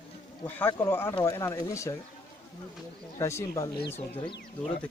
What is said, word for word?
waxaa kaloo aan rabaa inaan idin sheego raashin baa la idin soo diray dawladda